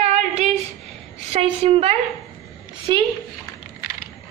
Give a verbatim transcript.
All this size symbol, see.